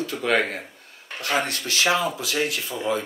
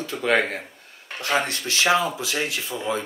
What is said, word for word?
te brengen. We gaan een speciaal presentje voor Roy